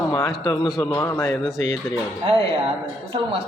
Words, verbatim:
மாஸ்டர்னு சொல்லுவான், ஆனால் எதுவும் செய்ய தெரியாது.